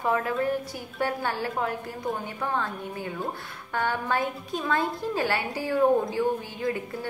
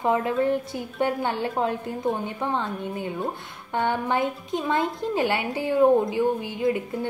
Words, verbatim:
Affordable cheaper നല്ല ക്വാളിറ്റിയും തോന്നിയപ്പോൾ വാങ്ങിയെന്നേ ഉള്ളൂ. മൈക്കി മൈക്കിൻ്റെ അല്ല, എൻ്റെ ഈ ഒരു ഓഡിയോ വീഡിയോ എടുക്കുന്ന